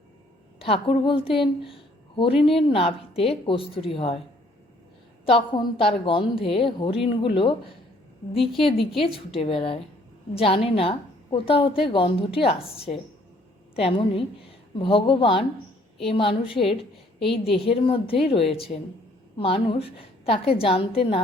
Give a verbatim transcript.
ঠাকুর বলতেন হরিণের নাভিতে কস্তুরী হয়, তখন তার গন্ধে হরিণগুলো দিকে দিকে ছুটে বেড়ায়, জানে না কোথা হতে গন্ধটি আসছে। তেমনি ভগবান এ মানুষের এই দেহের মধ্যেই রয়েছেন। মানুষ তাকে জানতে না